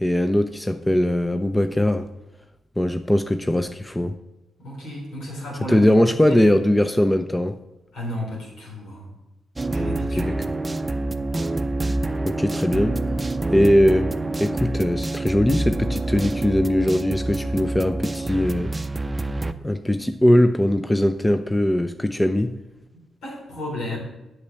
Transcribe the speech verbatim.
et un autre qui s'appelle euh, Aboubacar. Moi, je pense que tu auras ce qu'il faut. Ok, donc ça sera Ça pour te la dérange pas communauté. d'ailleurs, deux garçons en même temps? Ah non, pas du tout, hein. On est Ok, habitué. ok, très bien. Et euh, écoute, euh, c'est très joli cette petite tenue que tu nous as mis aujourd'hui. Est-ce que tu peux nous faire un petit, euh, un petit haul pour nous présenter un peu euh, ce que tu as mis? Pas de problème.